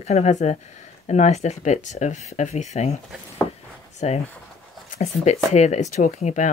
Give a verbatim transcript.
It kind of has a, a nice little bit of everything. So there's some bits here that is talking about